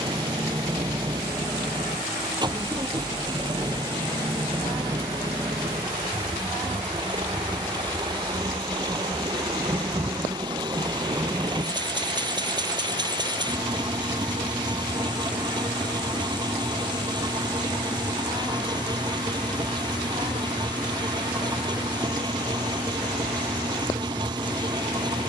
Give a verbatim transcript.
(no speech)